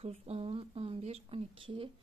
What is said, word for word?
dokuz, on, on bir, on iki,